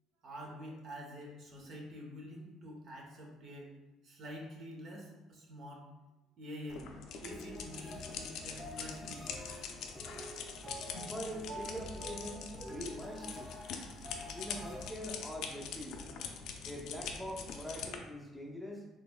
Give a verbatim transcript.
Are we as a society willing to accept a slightly less smart A I if it means intelligence? While A I is very widespread, in a healthcare or justice, a black box variety is dangerous